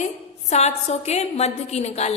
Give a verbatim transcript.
सात सौ के मध्य की निकालनी।